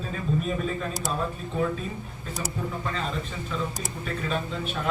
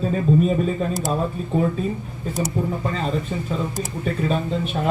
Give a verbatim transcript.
भूमी अभिलेख आणि गावातली कोर टीम हे संपूर्णपणे आरक्षण ठरवतील कुठे क्रीडांगण शाळा